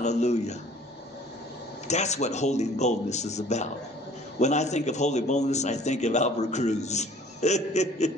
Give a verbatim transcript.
Hallelujah. That's what holy boldness is about. When I think of holy boldness, I think of Albert Cruz.